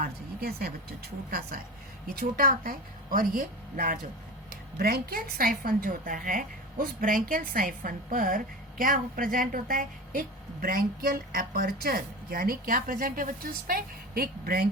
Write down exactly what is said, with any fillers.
Large है। ये कैसा है बच्चों, छोटा सा है, ये छोटा होता है और ये लार्ज होता है। ब्रैंकियल साइफन जो होता है, उस ब्रैंकियल साइफन पर क्या प्रेजेंट होता है, एक ब्रैंकियल एपर्चर, यानी क्या प्रेजेंट है बच्चों, उस पर एक ब्रैंक